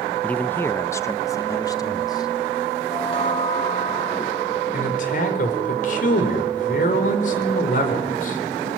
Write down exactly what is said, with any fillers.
But even here, I was struck with some utter stillness. An attack of peculiar virulence and malevolence